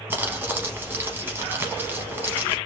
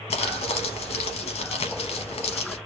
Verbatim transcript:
(no speech)